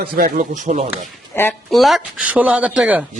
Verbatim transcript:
এক লক্ষ ষোলো হাজার এক লাখ ষোলো হাজার টাকা।